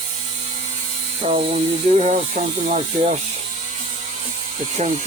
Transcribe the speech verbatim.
So when you do have something like this, it comes